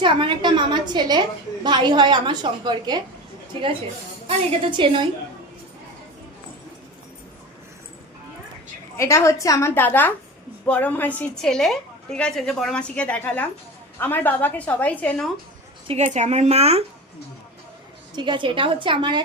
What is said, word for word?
আমার একটা মামার ছেলে ভাই হয় আমার সম্পর্কে, ঠিক আছে, আর একে তো চেনই। এটা হচ্ছে আমার দাদা বড় মাসির ছেলে, ঠিক আছে, যে বড় মাসিকে দেখালাম। আমার বাবাকে সবাই চেনো, ঠিক আছে, আমার মা, ঠিক আছে। এটা হচ্ছে আমার